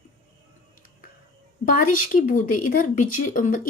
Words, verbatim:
बारिश की बूंदें, इधर बिज